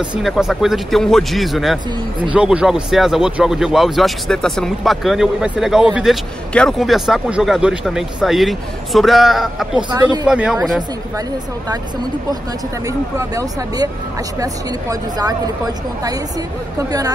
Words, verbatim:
assim, né, com essa coisa de ter um rodízio, né? Sim, sim. Um jogo joga o César, o outro joga o Diego Alves. Eu acho que isso deve estar sendo muito bacana e vai ser legal é. ouvir deles. Quero conversar com os jogadores também que saírem sobre a, a torcida vale, do Flamengo, eu acho, né? Assim, que vale ressaltar que isso é muito importante, até mesmo pro Abel saber as peças que ele pode usar, que ele pode contar, e esse campeonato